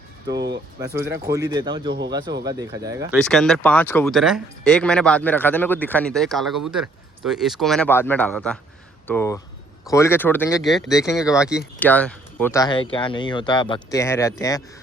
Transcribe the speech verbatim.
तो मैं सोच रहा खोल ही देता हूँ, जो होगा सो होगा, देखा जाएगा। तो इसके अंदर पांच कबूतर हैं, एक मैंने बाद में रखा था, मेरे को दिखा नहीं था, एक काला कबूतर, तो इसको मैंने बाद में डाला था। तो खोल के छोड़ देंगे गेट, देखेंगे कि बाकी क्या होता है क्या नहीं होता, भगते हैं रहते हैं।